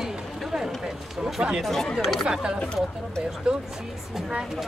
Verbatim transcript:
Dov'è Roberto? Hai fatta la foto Roberto? Sì, sì.